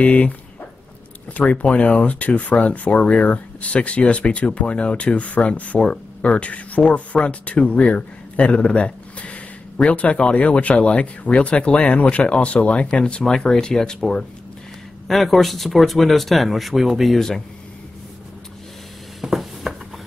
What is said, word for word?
three point oh, two front, four rear, six U S B two point oh, two front, four or two, four front, two rear. Realtek audio, which I like, Realtek LAN, which I also like, and it's a micro A T X board. And of course it supports Windows ten, which we will be using.